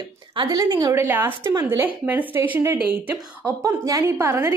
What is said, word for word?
അതിൽ നിങ്ങളുടെ ലാസ്റ്റ് മന്തിലെ മെൻസ്ട്രേഷൻ്റെ ഡേറ്റും ഒപ്പം ഞാൻ ഈ പറഞ്ഞ